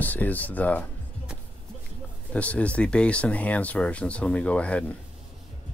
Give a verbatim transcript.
This is the this is the bass enhanced version, so let me go ahead and